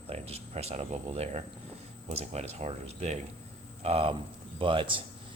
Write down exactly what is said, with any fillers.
I just pressed out a bubble there. It wasn't quite as hard or as big. Um, but